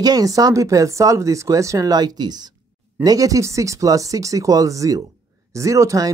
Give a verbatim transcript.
Again, some people solve this question like this. Negative six plus six equals zero. zero times